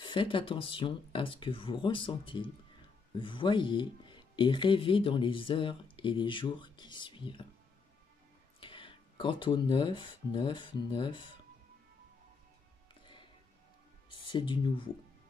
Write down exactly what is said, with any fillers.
Faites attention à ce que vous ressentez, voyez et rêvez dans les heures et les jours qui suivent. Quant au neuf, neuf, neuf, c'est du nouveau.